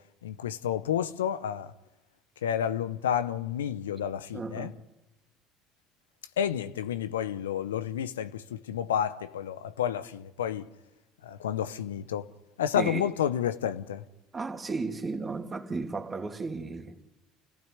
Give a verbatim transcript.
in questo posto uh, che era lontano un miglio dalla fine. Uh-huh. E niente, quindi poi l'ho rivista in quest'ultimo parte e poi, lo, poi alla fine, poi uh, quando ho finito. È stato e... molto divertente. Ah sì, sì, no, infatti fatta così